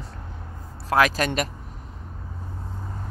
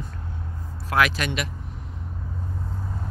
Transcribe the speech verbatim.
fire tender.